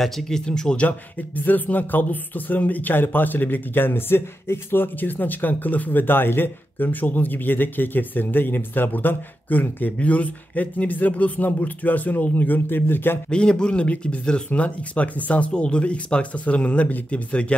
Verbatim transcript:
gerçekleştirmiş olacağım. Evet, bizlere sunulan kablosuz tasarım ve iki ayrı parçayla birlikte gelmesi, ekstra olarak içerisinden çıkan kılıfı ve dahili görmüş olduğunuz gibi yedek keycase'lerini de yine bizler buradan görüntüleyebiliyoruz. Evet, yine bizlere burada sunulan Bluetooth versiyonu olduğunu görüntüleyebilirken ve yine bu ürünle birlikte bizlere sunulan Xbox lisanslı olduğu ve Xbox tasarımıyla birlikte bizlere